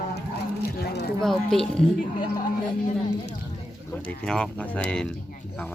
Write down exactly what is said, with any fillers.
ผู้เบาปิ่นสวัสดีพี่น้องมาใส่